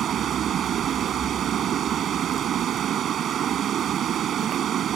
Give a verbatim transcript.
(no speech)